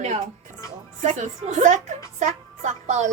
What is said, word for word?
No. Sak, sak, sak, sakpal.